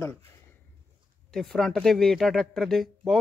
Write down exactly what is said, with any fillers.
ਤੇ ਫਰੰਟ ਤੇ ਵੇਟ ਆ ਟਰੈਕਟਰ ਦੇ ਬਹੁਤ